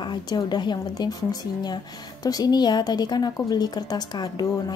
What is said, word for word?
aja udah, yang penting fungsinya. Terus ini ya, tadi kan aku beli kertas kado. Nah